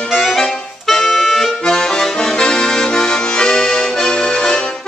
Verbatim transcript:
(no speech)